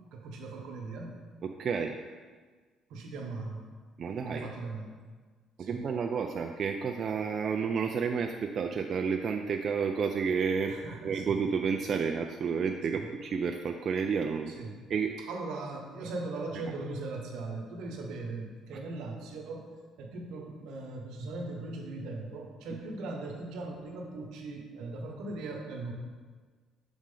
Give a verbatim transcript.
Cappucci da Falconeria, Ok, usciti di Ammano, ma quelli dai, fatti da me. ma che Sì. bella cosa, che cosa non me lo sarei mai aspettato, cioè tra le tante ca- cose che avrei Sì, potuto pensare, assolutamente sì, cappucci per falconeria. non- sì. E... Allora, io sento dall'accento che tu sei laziale. Tu devi sapere che nel Lazio, e più pro- eh, precisamente in provincia di Viterbo, c'è il più grande artigiano di cappucci eh, da falconeria del mondo.